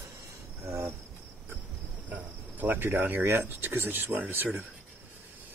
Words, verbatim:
uh, uh, collector down here yet, because I just wanted to sort of